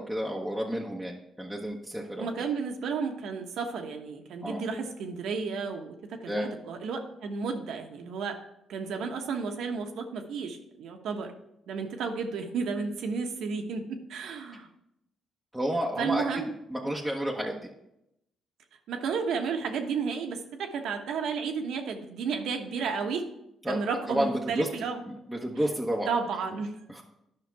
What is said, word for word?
كده أو قريب منهم يعني، كان لازم تسافر أو هُم كده. كمان بالنسبة لهم كان سفر، يعني كان جدي آه. راح إسكندرية وتيتة كانت راحت ياه! القا اللي هو كان مدة يعني، اللي هو كان زمان أصلًا وسائل المواصلات ما فيش يعني يعتبر، ده من تيتة وجدو يعني ده من سنين السنين. هو هم أكيد فالمهم ما كانوش بيعملوا الحاجات دي. ما كانوش بيعملوا الحاجات دي نهائي، بس تيتة كانت عندها بقى العيد إن هي كانت بتدّيني عيدية كبيرة أوي، ط كان رقم طبعًا مختلف بتتبسطي اللي هو بتتبسطي طبعًا. طبعًا.